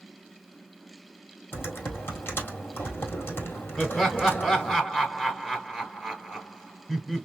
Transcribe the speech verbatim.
(no speech)